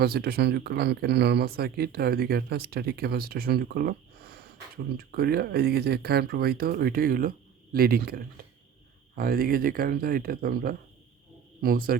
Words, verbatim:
Capacitor সংযোগ করলাম, এখানে নর্মাল সার্কিট, আর এদিকে একটা স্ট্যাটিক ক্যাপাসিটর সংযোগ করলাম। সংযোগ করিয়া এদিকে যে কারেন্ট প্রবাহিত ওইটাই হলো লিডিং কারেন্ট, আর এদিকে যে কারেন্টটা এটা তো আমরা মূল সার্কিট